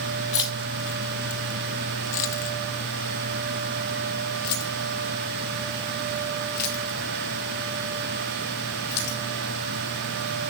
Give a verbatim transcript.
(no speech)